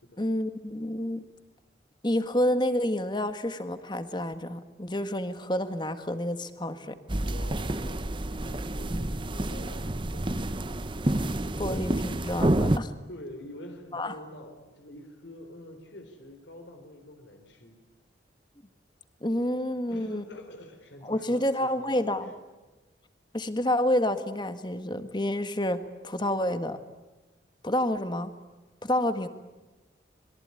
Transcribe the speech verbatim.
嗯，你喝的那个饮料是什么牌子来着？你就是说你喝的很难喝那个气泡水，玻璃瓶装的。对，以为很高档，结果一喝，嗯，确实高档东西都很难吃，嗯，身体我其实对它的上不太好。味道，我其实对它的味道挺感兴趣的，毕竟是葡萄味的。葡萄和什么？葡萄和苹果。